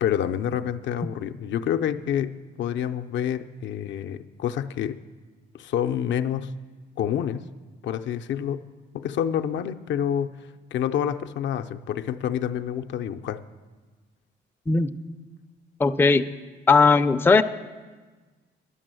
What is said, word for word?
pero también de repente es aburrido. Yo creo que hay que, podríamos ver eh, cosas que son menos comunes, por así decirlo, o que son normales, pero que no todas las personas hacen. Por ejemplo, a mí también me gusta dibujar. Mm. Ok. Am, ¿sabes?